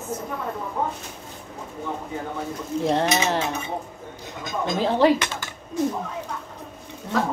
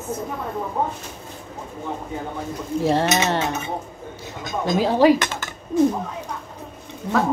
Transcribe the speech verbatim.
Yeah. Lami ako eh.